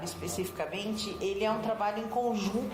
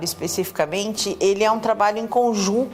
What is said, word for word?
Especificamente, ele é um trabalho em conjunto